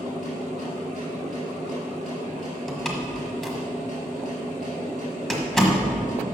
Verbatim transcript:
(no speech)